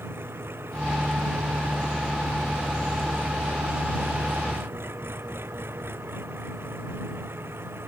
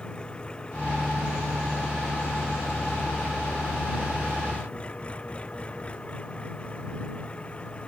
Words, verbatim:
(no speech)